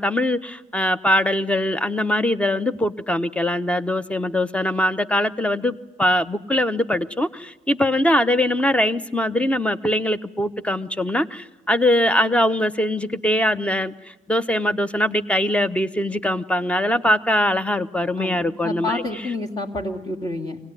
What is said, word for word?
தமிழ் அ பாடல்கள் அந்த மாரி இத வந்து போட்டு காமிக்கலாம். இந்த தோசையம்மா தோசை நம்ம அந்த காலத்துல வந்து ப புக்ல வந்து படிச்சோம். இப்ப வந்து அத வேணும்னா ரைம்ஸ் மாதிரி நம்ம பிள்ளைங்களுக்கு போட்டு காமிச்சோம்னா, அது அது அவங்க செஞ்சுக்கிட்டே அந்த தோசையம்மா தோசைன்னா அப்படியே கையில அப்படியே செஞ்சு காமிப்பாங்க. அதெல்லாம் பார்க்க அழகா இருக்கும். அருமையா ஆமா. இருக்கும். அத அந்த மாரி. பார்த்துக்கிட்டு நீங்க சாப்பாடு ஊட்டி விட்டுருவீங்க.